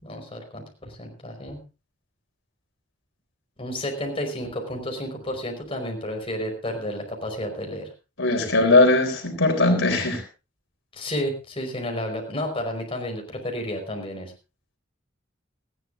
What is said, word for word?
Vamos a ver cuánto porcentaje. Un setenta y cinco punto cinco por ciento también prefiere perder la capacidad de leer. Uy, es que hablar es importante. Sí, sí, sin el habla. No, para mí también, yo preferiría también eso.